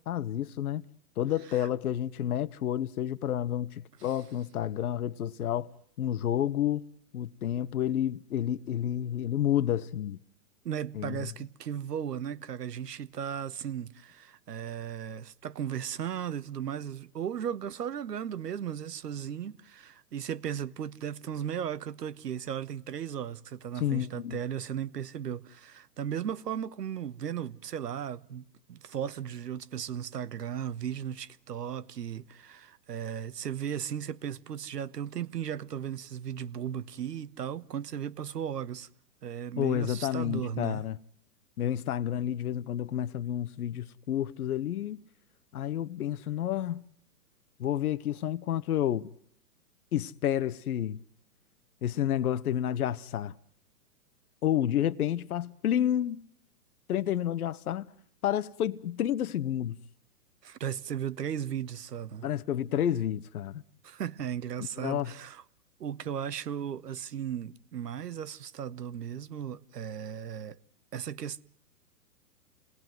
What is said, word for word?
faz isso, né? Toda tela que a gente mete o olho, seja para ver um TikTok, um Instagram, rede social, um jogo, o tempo ele, ele, ele, ele muda, assim. Né, parece Ele, que, que voa, né, cara? A gente tá assim, é, tá conversando e tudo mais, ou jogando, só jogando mesmo, às vezes sozinho, e você pensa, putz, deve ter uns meia hora que eu tô aqui, aí você olha, tem três horas que você tá na frente da sim, tela e você nem percebeu. Da mesma forma como vendo, sei lá, foto de outras pessoas no Instagram, vídeo no TikTok, é, você vê assim, você pensa, putz, já tem um tempinho já que eu tô vendo esses vídeos bobo aqui e tal, quando você vê, passou horas. É ou meio exatamente, assustador, né? cara. Meu Instagram ali, de vez em quando eu começo a ver uns vídeos curtos ali, aí eu penso, não, vou ver aqui só enquanto eu espero esse, esse negócio terminar de assar. Ou de repente faz plim, trem terminou de assar, parece que foi trinta segundos. Parece que você viu três vídeos só, né? Parece que eu vi três vídeos, cara. É engraçado. Nossa, O que eu acho, assim, mais assustador mesmo é essa questão.